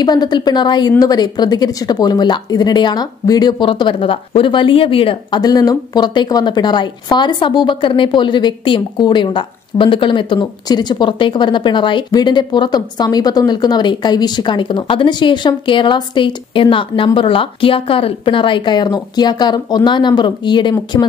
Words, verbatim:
ഈ ബന്ധത്തിൽ പിണറായി ഇന്നുവരെ പ്രതികരിച്ചിട്ട് പോലുമില്ല. ഇതിനിടെയാണ് വീഡിയോ പുറത്തു വരുന്നത്. ഒരു വലിയ വീട്, അതിൽ നിന്നും പുറത്തേക്ക് വന്ന പിണറായി. ഫാരിസ് അബൂബക്കറിനെ പോലൊരു വ്യക്തിയും കൂടെയുണ്ട്. ബന്ധുക്കളും എത്തുന്നു. ചിരിച്ചു പുറത്തേക്ക് വരുന്ന പിണറായി വീടിന്റെ പുറത്തും സമീപത്തും നിൽക്കുന്നവരെ കൈവീശി കാണിക്കുന്നു. അതിനുശേഷം കേരള സ്റ്റേറ്റ് എന്ന നമ്പറുള്ള കിയാ കാറിൽ പിണറായി കയറുന്നു. കിയാ കാറും ഒന്നാം നമ്പറും ഈയിടെ മുഖ്യമന്ത്രി